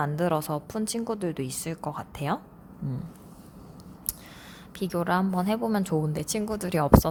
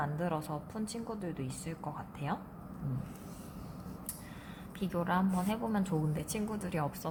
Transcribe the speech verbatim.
만들어서 푼 친구들도 있을 것 같아요. 음. 비교를 한번 해보면 좋은데 친구들이 없어서